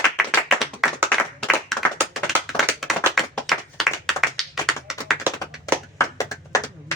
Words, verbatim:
(no speech)